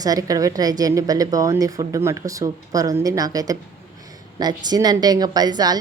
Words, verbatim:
ఒకసారి ఇక్కడ పోయి ట్రై చేయండి, భలే బాగుంది ఫుడ్ మటుకు సూపర్ ఉంది. నాకైతే నచ్చిందంటే ఇంకా పది సార్లు